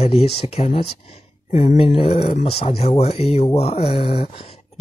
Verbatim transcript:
هذه السكنات من مصعد هوائي و